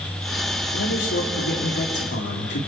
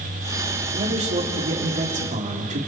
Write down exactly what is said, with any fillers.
Weather sloped the Giffin Bets farm to